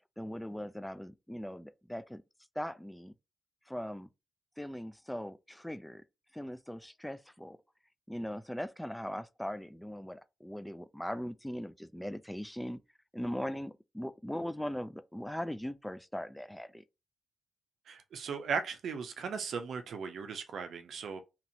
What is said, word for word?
than what it was that I was, you know, th- that could stop me from feeling so triggered, feeling so stressful, you know. So that's kind of how I started doing what I- what it wa- my routine of just meditation in the morning. What, what was one of the, how did you first start that habit? So actually, it was kind of similar to what you're describing. So